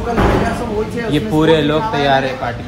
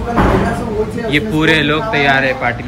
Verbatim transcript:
ये पूरे लोग तैयार है पार्टी